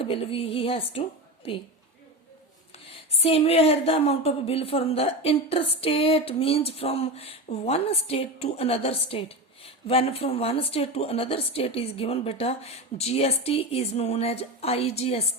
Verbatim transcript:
bill he has to pay. Same way here the amount of bill from the interstate means from one state to another state. When from one state to another state is given, beta, G S T is known as I G S